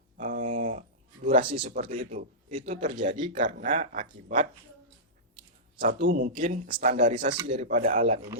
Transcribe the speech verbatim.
uh, durasi seperti itu. Itu terjadi karena akibat satu mungkin standarisasi daripada alat ini